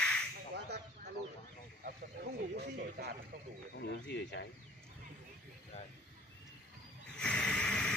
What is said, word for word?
Không đủ oxy. Không đủ oxy để cháy.